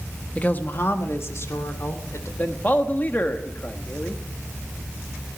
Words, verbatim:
Because Muhammad is historical. Then follow the leader, he cried gaily.